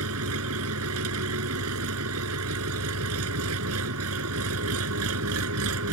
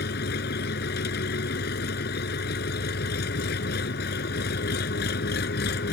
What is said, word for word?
(no speech)